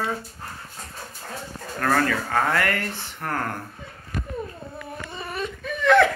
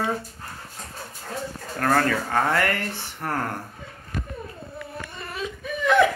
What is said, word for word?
And around your eyes, huh?